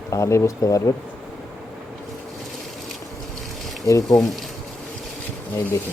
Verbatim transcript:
তাহলে বুঝতে পারবেন। এরকম এই দেখুন